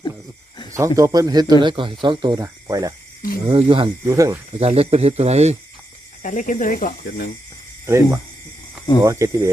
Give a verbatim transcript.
สองตัวเพิ่นเห็นตัวไหนก่อนสองตัวน่ะปล่อยแล้วเอออยู่หันอยู่เพิ่งอาจารย์เล็กเพิ่นเห็นตัวไหนอาจารย์เล็กเห็นตัวไหนก่อนเจ็ดหนึ่งเล่นป่ะอ๋อเจ็ดที่เบ